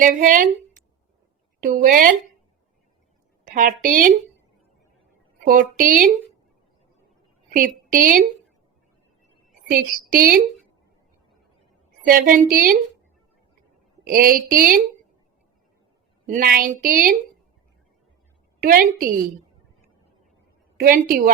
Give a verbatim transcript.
Eleven, twelve, thirteen, fourteen, fifteen, sixteen, seventeen, eighteen, nineteen, twenty, twenty one.